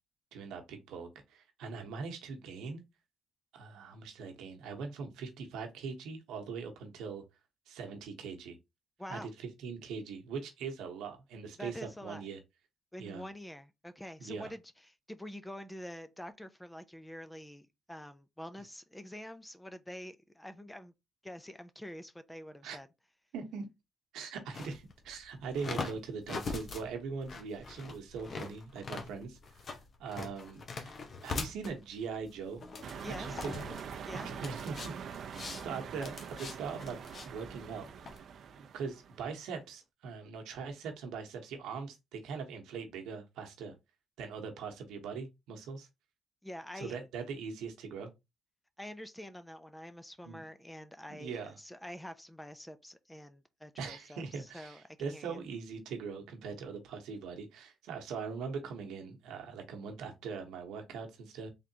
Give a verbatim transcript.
doing that big bulk, and I managed to gain, uh, how much did I gain? I went from fifty-five kilograms all the way up until seventy kilograms. Wow. I did fifteen kilograms, which is a lot in the space of one lot. year. In yeah. one year. Okay. So yeah. what did, did, were you going to the doctor for like your yearly um, wellness exams? What did they, I'm, I'm guessing, I'm curious what they would have said. I didn't, I didn't even go to the doctor, but everyone's reaction was so funny, like my friends. Um, have you seen a G I Joe? Yes. Yeah. Start there at the start of like working out. Because biceps, um, no, triceps and biceps, your arms, they kind of inflate bigger, faster than other parts of your body muscles. Yeah. I, so that, they're the easiest to grow. I understand on that one. I am a swimmer and I yeah. so I have some biceps and a triceps. yeah. So I can They're so you. easy to grow compared to other parts of your body. So, so I remember coming in uh, like a month after my workouts and stuff.